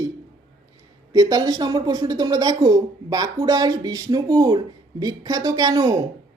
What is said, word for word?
তেতাল্লিশ নম্বর প্রশ্নটি তোমরা দেখো, বাঁকুড়ার বিষ্ণুপুর বিখ্যাত কেন?